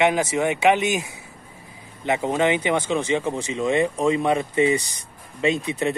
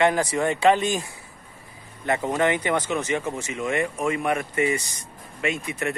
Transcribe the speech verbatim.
Acá en la ciudad de Cali, la comuna veinte más conocida como Siloé, hoy martes veintitrés de